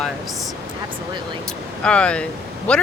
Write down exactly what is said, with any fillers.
lives. Absolutely. Uh, what are